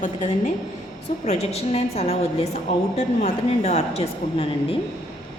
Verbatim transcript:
పోతుంది కదండి. So projection lines అలా వదిలేసి అవుటర్ని మాత్రం నేను డార్క్ చేసుకుంటున్నానండి.